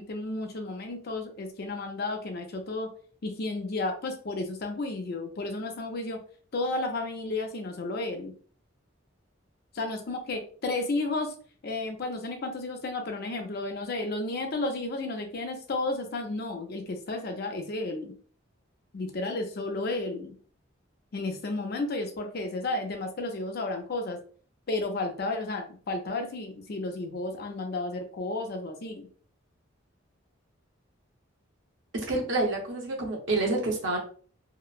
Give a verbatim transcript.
en muchos momentos, es quien ha mandado, quien ha hecho todo y quien ya, pues por eso está en juicio, por eso no está en juicio toda la familia, sino solo él. O sea, no es como que tres hijos, eh, pues no sé ni cuántos hijos tenga, pero un ejemplo de, no sé, los nietos, los hijos y no sé quiénes, todos están, no, el que está allá es él, literal es solo él, en este momento, y es porque se sabe, además que los hijos sabrán cosas, pero falta ver, o sea, falta ver si, si los hijos han mandado a hacer cosas o así. Es que la, la cosa es que como él es el que está